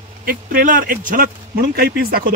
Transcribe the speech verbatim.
एक ट्रेलर, एक झलक म्हणून काही पीस दाखवतो.